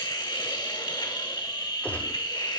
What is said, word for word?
(no speech)